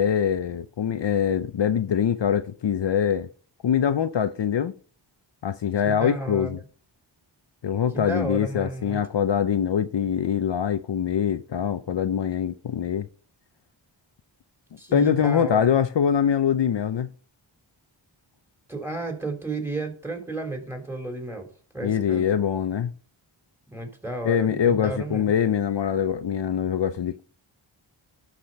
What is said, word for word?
É, come, é, bebe drink a hora que quiser. Comida à vontade, entendeu? Assim, já é Que all da inclusive. hora. Pela Que vontade da hora, disso, mano. assim, Muito. acordar de noite e ir lá e comer e tal. Acordar de manhã e comer. Eu Que ainda tenho da vontade, eu hora. acho que eu vou na minha lua de mel, né? Tu- ah, então tu iria tranquilamente na tua lua de mel pra esse Iria, canto. é bom, né? Muito da Porque hora. Eu Muito da gosto de hora mesmo. comer, minha namorada, go- minha noiva gosta de